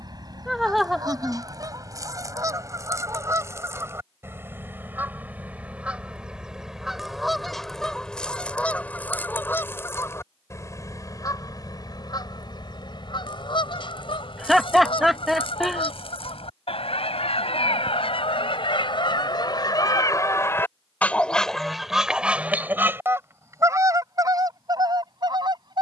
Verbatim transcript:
(no speech)